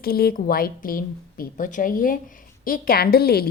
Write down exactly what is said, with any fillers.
के लिए एक वाइट प्लेन पेपर चाहिए। एक कैंडल ले ली